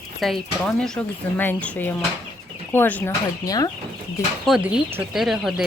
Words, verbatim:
цей проміжок зменшуємо. Кожного дня по дві-чотири години.